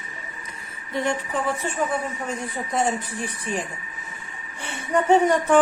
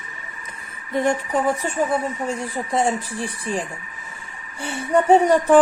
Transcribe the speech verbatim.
Dodatkowo, cóż mogłabym powiedzieć o T M trzydzieści jeden? Na pewno to,